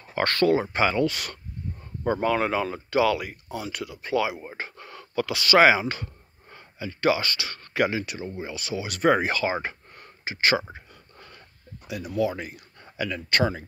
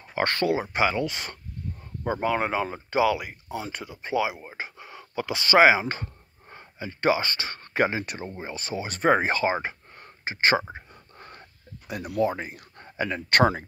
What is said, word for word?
Our solar panels were mounted on the dolly onto the plywood, but the sand and dust get into the wheel, so it's very hard to turn in the morning and then turning